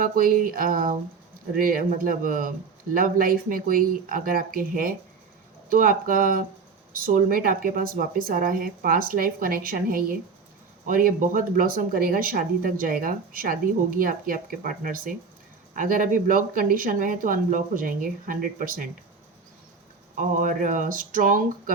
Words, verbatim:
कोई आ, रे, मतलब लव लाइफ में कोई अगर आपके है तो आपका सोलमेट आपके पास वापस आ रहा है। पास्ट लाइफ कनेक्शन है ये, और ये बहुत ब्लॉसम करेगा, शादी तक जाएगा, शादी होगी आपकी आपके पार्टनर से। अगर अभी ब्लॉक्ड कंडीशन में है तो अनब्लॉक हो जाएंगे हंड्रेड परसेंट। और स्ट्रॉन्ग